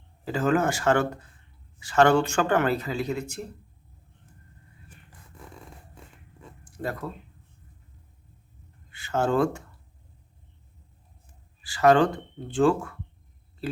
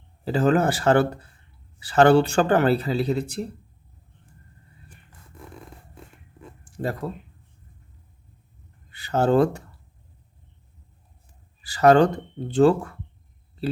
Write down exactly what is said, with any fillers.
এটা হলো। আর শারদ শারদ উৎসবটা আমরা এখানে লিখে দিচ্ছি। দেখো শারদ শারদ যোগ